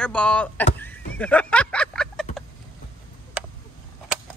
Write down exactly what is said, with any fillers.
Airball.